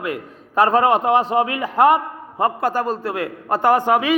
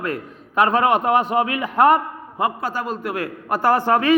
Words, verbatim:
হবে, তারপরে অথবা সবিল হক, হক কথা বলতে হবে, অথবা সবিল